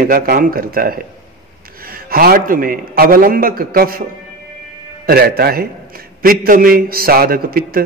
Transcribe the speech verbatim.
का काम करता है। हार्ट में अवलंबक कफ रहता है, पित्त में साधक पित्त,